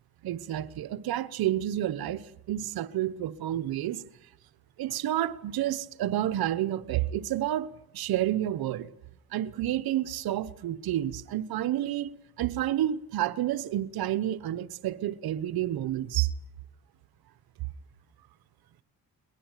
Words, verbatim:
Exactly. A cat changes your life in subtle, profound ways. It's not just about having a pet, it's about sharing your world and creating soft routines and finally and finding happiness in tiny, unexpected everyday moments.